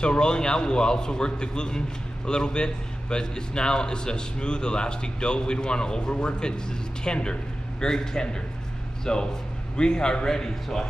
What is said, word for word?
So rolling out, we'll also work the gluten a little bit, but it's now it's a smooth, elastic dough. We don't want to overwork it. This is tender, very tender. So we are ready. So I